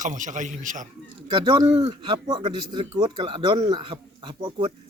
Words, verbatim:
kamu siya kayo misar. Kadon hapo ka district court kala adon hapo court